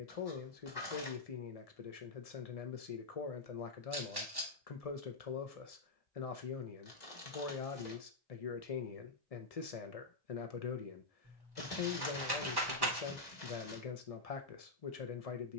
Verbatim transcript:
Aetolians, who before the Athenian expedition had sent an embassy to Corinth and Lacedaemon, composed of Telephus, an Ophionian, Boreades, a Eurytanian, and Tisander, an Apododian, obtained then orders to defend them against Naupactus, which had invited the